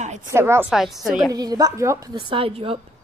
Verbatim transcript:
So we're outside, so, so we're yeah. going to do the backdrop, the side drop,